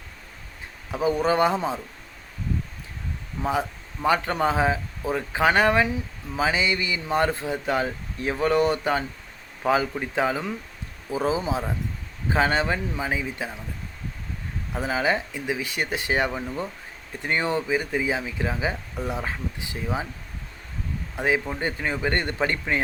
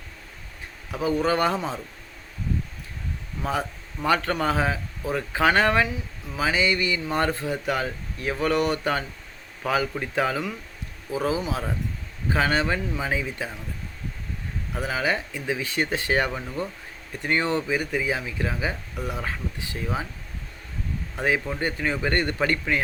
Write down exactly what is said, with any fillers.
அப்போ உறவாக மாறும். மா மாற்றமாக ஒரு கணவன் மனைவியின் மார்பகத்தால் எவ்வளோ தான் பால் குடித்தாலும் உறவு மாறாது. கணவன் மனைவி தனவங்க. அதனால் இந்த விஷயத்தை ஷேர் பண்ணுங்க. எத்தனையோ பேர் தெரியாமிக்கிறாங்க. அல்லாஹ் ரஹ்மத்து செய்வான். அதே போன்று எத்தனையோ பேர் இது படிப்பினை